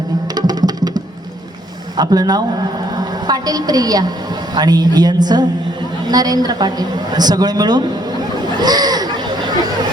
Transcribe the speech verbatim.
आपलं नाव? पाटील प्रिया. आणि यांचं? नरेंद्र पाटील. सगळे मिळून